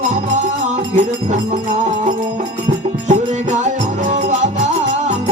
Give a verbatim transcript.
बाबा कीर्तन मनाओ सुर गायो रो बाबा।